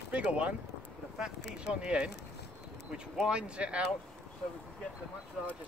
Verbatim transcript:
bigger one with a fat piece on the end, which winds it out so we can get the much larger